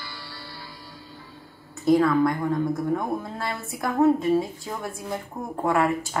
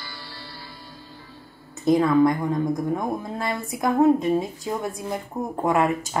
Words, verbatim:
ጤናማ የሆነ ምግብ ነው። ምናየው እዚህ ጋር አሁን ድንች ይኸው በዚህ መልኩ ቆራርጫ